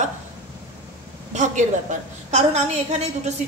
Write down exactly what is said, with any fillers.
ভাগ্যের ব্যাপার, কারণ আমি এখানেই দুটো সিট